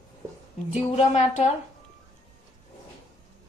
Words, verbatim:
Dura matter.